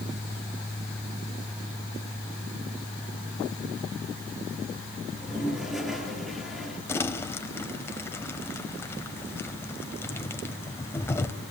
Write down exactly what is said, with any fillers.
(no speech)